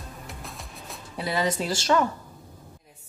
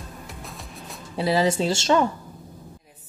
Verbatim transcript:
And then I just need a straw.